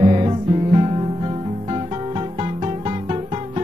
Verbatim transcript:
(no speech)